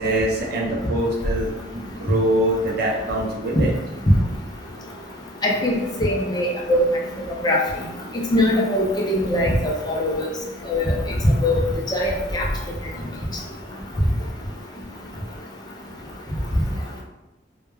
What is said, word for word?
and the personal growth that comes with it. I feel the same way about my photography. It's not about getting likes or followers, uh, it's about the joy of capturing an image.